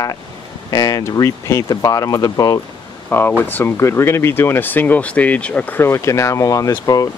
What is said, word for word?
that and repaint the bottom of the boat uh, with some good. We're going to be doing a single stage acrylic enamel on this boat.